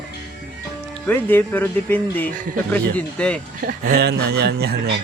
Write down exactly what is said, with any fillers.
Pwede, pero depende sa presidente. Ayan, ayan, ayan, ayan.